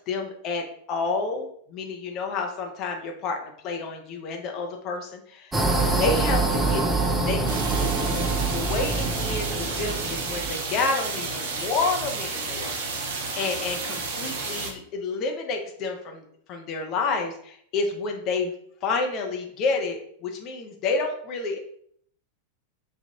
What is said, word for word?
them at all, meaning you know how sometimes your partner play on you and the other person, they have to get they the way it is with them is when the guy don't even want them anymore and, and completely eliminates them from from their lives is when they finally get it, which means they don't really